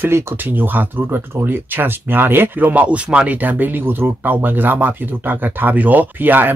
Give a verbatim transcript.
Philippe Coutinho ဟာသူတို့အတွက်တော်တော်လေး chance များတယ်ပြီးတော့မှ Ousmane Dembele ကိုသူတို့တောင်ပန်ကစားမဖြစ်သူ target ထားပြီးတော့ P R M